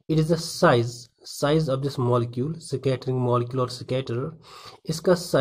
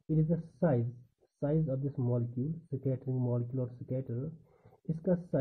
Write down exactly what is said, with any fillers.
It is the size size of this molecule, scattering molecule or scatterer. इसका